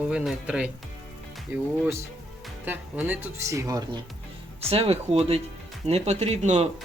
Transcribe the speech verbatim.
половиною три. І ось. Так, вони тут всі гарні. Все виходить. Не потрібно